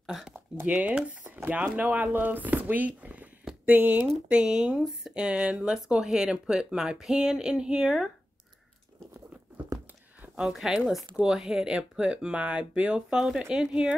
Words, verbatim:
Uh, yes, y'all know I love sweet theme things. And let's go ahead and put my pen in here. Okay, let's go ahead and put my billfolder in here.